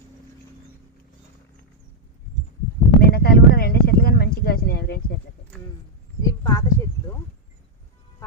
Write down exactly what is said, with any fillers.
బెండకాయలు కూడా రెండే చెట్లు కానీ మంచిగా కాసినాయి. రెండు చెట్లకి ఇవి పాత చెట్లు.